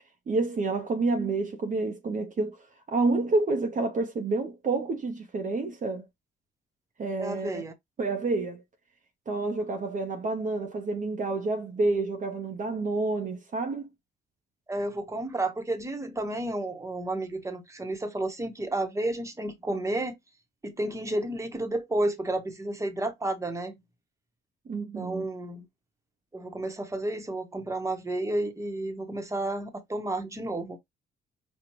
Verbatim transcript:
E assim, ela comia ameixa, comia isso, comia aquilo. A única coisa que ela percebeu um pouco de diferença É aveia. foi a aveia. Então ela jogava aveia na banana, fazia mingau de aveia, jogava no Danone, sabe? É, eu vou comprar, porque diz também um- uma amiga que é nutricionista falou assim que a aveia a gente tem que comer e tem que ingerir líquido depois, porque ela precisa ser hidratada, né? Uhum. Então, eu vou começar a fazer isso, eu vou comprar uma aveia e, e vou começar a tomar de novo.